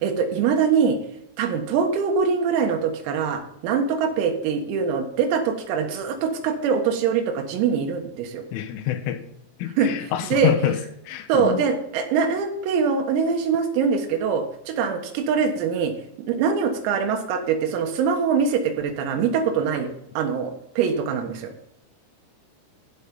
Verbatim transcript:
えっと、いまだに多分東京五輪ぐらいの時からなんとかペイっていうの出た時からずっと使ってるお年寄りとか地味にいるんですよ。あ、そうなんで、す。そうで、うん。えな、ペイをお願いしますって言うんですけど、ちょっとあの聞き取れずに、何を使われますかって言って、そのスマホを見せてくれたら見たことない、あの、ペイとかなんですよ。